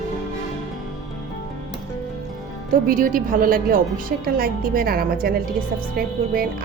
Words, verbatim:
তো ভিডিওটি ভালো লাগলে অবশ্যই একটা লাইক দিবেন আর আমার চ্যানেলটিকে সাবস্ক্রাইব করবেন।